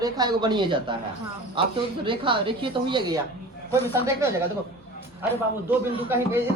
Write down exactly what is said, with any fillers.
रेखा को बनिए जाता है। हाँ। आप तो रेखा रेखिए तो हो गया, कोई भी संदेह नहीं हो जाएगा। देखो अरे बाबू दो बिंदु कहीं